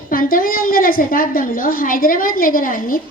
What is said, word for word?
పంతొమ్మిది వందల శతాబ్దంలో హైదరాబాద్ నగరాన్ని